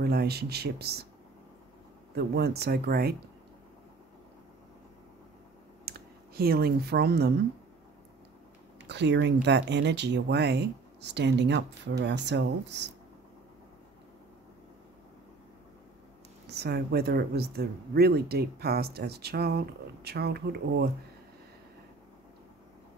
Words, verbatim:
relationships that weren't so great, healing from them, clearing that energy away, standing up for ourselves. So whether it was the really deep past as child, childhood, or